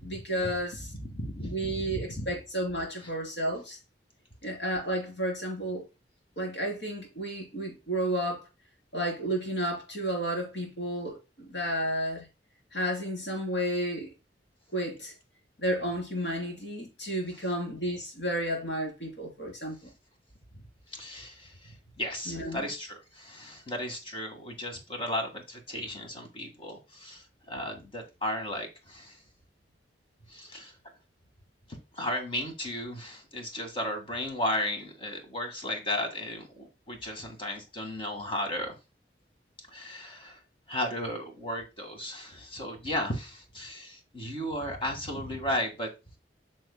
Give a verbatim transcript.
because we expect so much of ourselves. Yeah, uh, like for example, like I think we we grow up like looking up to a lot of people that has in some way quit their own humanity to become these very admired people, for example. you Yes, that know is true. That is true. We just put a lot of expectations on people uh, that aren't like aren't meant to. It's just that our brain wiring uh, works like that, and we just sometimes don't know how to how to work those. So yeah, you are absolutely right. But